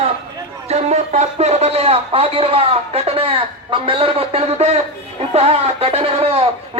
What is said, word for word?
ಜಮ್ಮು ಕಾಶ್ಮೀರ ಬಳಿ ಆಗಿರುವ ಘಟನೆ ನಮ್ಮೆಲ್ಲರಿಗೂ ತಿಳಿದಿದೆ. ಇಂತಹ ಘಟನೆಗಳು